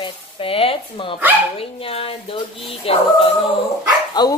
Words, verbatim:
Pet pets, mga pamuwi niya, doggy, kano-kano.